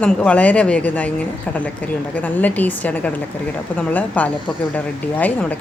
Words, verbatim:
നമുക്ക് വളരെ വേഗം ഇങ്ങനെ കടലക്കറി ഉണ്ടാക്കാം. നല്ല ടേസ്റ്റാണ് കടലക്കറിയുടെ. അപ്പോൾ നമ്മൾ പാലപ്പമൊക്കെ ഇവിടെ റെഡിയായി. നമ്മുടെ